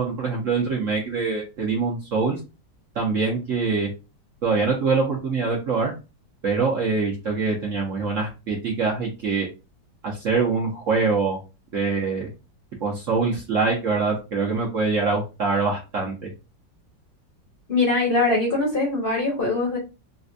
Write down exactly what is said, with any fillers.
por ejemplo, del remake de, de Demon's Souls, también que todavía no tuve la oportunidad de probar, pero he visto que tenía muy buenas críticas y que al ser un juego de tipo Souls-like, ¿verdad? Creo que me puede llegar a gustar bastante. Mira, y la verdad que conoces varios juegos